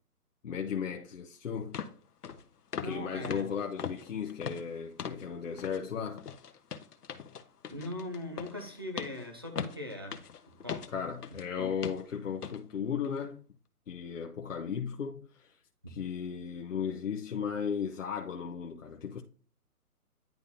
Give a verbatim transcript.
Mad Max, já assistiu? Aquele não, mais é... novo lá, dois mil e quinze, que é, que é no deserto lá. Não, não, nunca assisti, é, só porque é. Bom, cara, é o, tipo, um futuro, né? Que é apocalíptico, que não existe mais água no mundo, cara. Tipo,